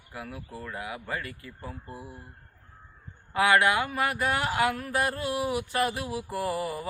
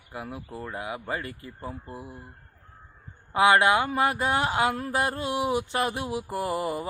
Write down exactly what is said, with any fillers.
కను కూడా బడికి పంపు. ఆడ మగ అందరూ చదువుకోవాలి.